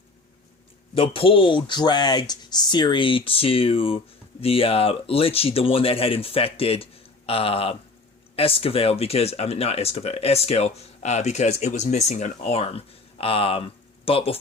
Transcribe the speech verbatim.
the pool dragged Ciri to the uh, Lichy, the one that had infected uh, Esquivel, because, I mean, not Esquivel, Eskel, uh, because it was missing an arm. Um, but